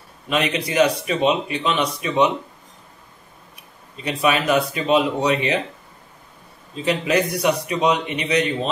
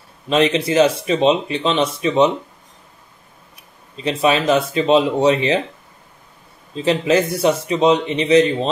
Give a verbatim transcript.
Now you can see the assistive ball. Click on assistive ball. You can find the assistive ball over here. You can place this assistive ball anywhere you want.